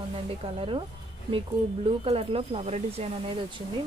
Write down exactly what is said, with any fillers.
ఉందండి కలర్ మీకు blue colour లో ఫ్లవర్ డిజైన్ అనేది వచ్చింది